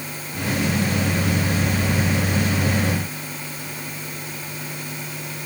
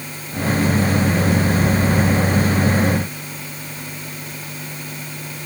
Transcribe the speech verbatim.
(no speech)